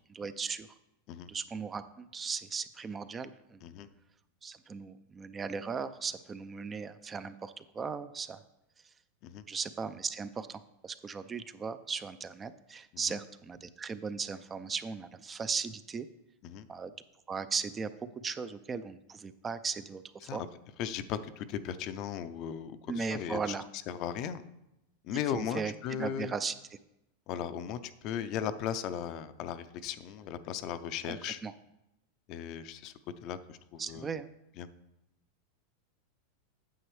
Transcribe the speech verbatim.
On doit être sûr Mmh mh. de ce qu'on nous raconte, c'est c'est primordial. On Mmh mh. ça peut nous mener à l'erreur, ça peut nous mener à faire n'importe quoi, ça Mmh mh. je sais pas, mais c'est important parce qu'aujourd'hui, tu vois, sur internet, Mmh mh. certes, on a des très bonnes informations, on a la facilité, Mmh mh. heu, de pouvoir accéder à beaucoup de choses auxquelles on ne pouvait pas accéder C'est ça, après autrefois. après je dis pas que tout est pertinent ou, heu, ou quoi que ce Mais soit, il y a des choses voilà. qui servent à rien, Il mais au faut moins tu vérifier la peux véracité. voilà, au moins tu peux il y a la place à la à la réflexion, il y a la place à la recherche Complètement. et c'est ce côté-là que je trouve, C'est heu, vrai, hein. bien.